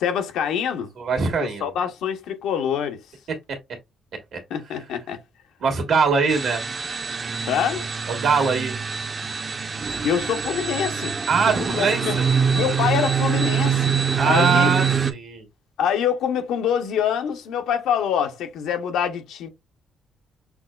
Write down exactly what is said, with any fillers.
Você é vascaíno? Sou vascaíno. Saudações tricolores. Nosso galo aí, né? Hã? O galo aí. Eu sou fluminense. Ah, Fluminense? Meu pai era fluminense. Ah, aí, sim. Aí eu, com doze anos, meu pai falou, ó, se você quiser mudar de time,